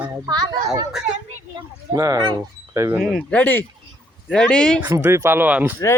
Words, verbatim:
না, ready ready দুই পালোয়ান।